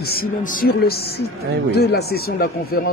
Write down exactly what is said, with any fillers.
Ici même sur le site eh oui. de la session de la conférence